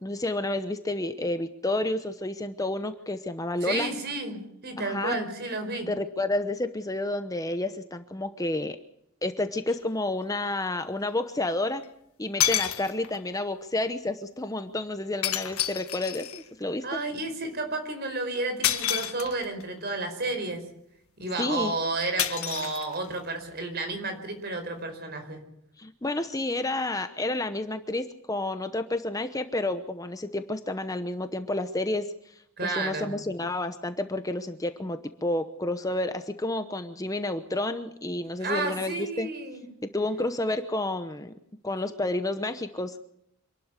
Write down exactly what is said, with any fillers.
No sé si alguna vez viste Vi- eh, Victorious o Soy ciento uno que se llamaba Sí, Lola. sí, sí, tal Ajá. cual, sí los ¿Te vi. recuerdas de ese episodio donde ellas están como que esta chica es como una, una boxeadora y meten a Carly también a boxear y se asusta un montón? No sé si alguna vez te recuerdas de eso. ¿Lo viste? Ay, ese capaz que no lo vi, era tipo un crossover entre todas las series. Iba, o Sí. era como otro perso- el- la misma actriz pero otro personaje. Bueno, sí, era, era la misma actriz con otro personaje, pero como en ese tiempo estaban al mismo tiempo las series, pues uno se Claro. emocionaba bastante porque lo sentía como tipo crossover, así como con Jimmy Neutron y no sé si Ah, alguna vez viste sí. que tuvo un crossover con, con Los Padrinos Mágicos.